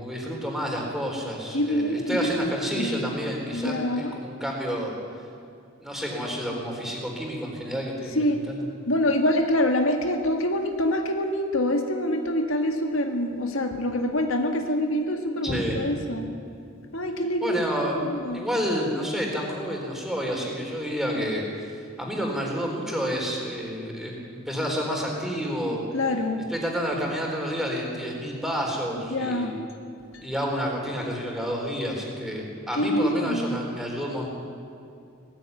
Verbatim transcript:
disfruto más las cosas. Eh, estoy haciendo ejercicio también, quizás es como un cambio, no sé cómo decirlo, como físico-químico en general que estoy sí. Bueno, igual es claro, la mezcla de todo, qué bonito, más que bonito, este momento vital es súper, o sea, lo que me cuentas, ¿no? Que estás viviendo es súper bonito sí. eso. Ay, qué lindo. Bueno, igual, no sé, tan joven no soy, así que yo diría que a mí lo que me ayudó mucho es eh, empezar a ser más activo. Claro. Estoy tratando de caminar todos los días diez mil pasos. Yeah. Y, y hago una rutina que yo cada dos días, así que a mí por lo menos eso me, me ayudó un montón.